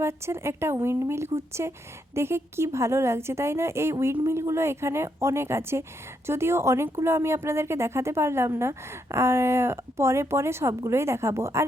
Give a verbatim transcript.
পাচ্ছেন একটা উইন্ডমিল ঘুরছে, দেখে কি ভালো লাগছে তাই না। এই উইন্ডমিলগুলো এখানে অনেক আছে, যদিও অনেকগুলো আমি আপনাদেরকে দেখাতে পারলাম না, আর পরে পরে সবগুলোই দেখাবো। আর